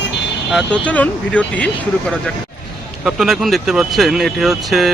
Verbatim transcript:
তো চলুন ভিডিওটি শুরু করা যাক। আপনারা এখন দেখতে পাচ্ছেন এটি হচ্ছে